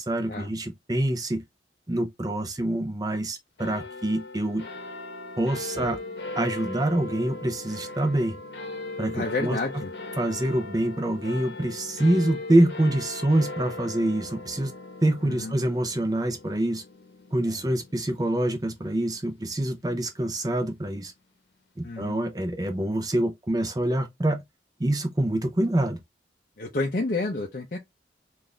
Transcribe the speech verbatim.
necessário que a É. gente pense no próximo, mas para que eu possa ajudar alguém, eu preciso estar bem. Para que eu É possa verdade. fazer o bem para alguém, eu preciso ter condições para fazer isso, eu preciso ter Uhum. condições emocionais para isso, condições psicológicas para isso, eu preciso estar descansado para isso. Então Uhum. é é bom você começar a olhar para isso com muito cuidado. Eu estou entendendo, eu estou entendendo.